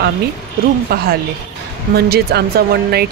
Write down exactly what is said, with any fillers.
आम्ही रूम पाहिले. म्हणजेच आमचा वन नाईट